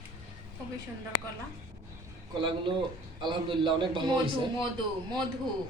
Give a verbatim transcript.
খুবই সুন্দর কলা। কলাগুলো আলহামদুলিল্লাহ অনেক ভালো হয়েছে। মধু মধু মধু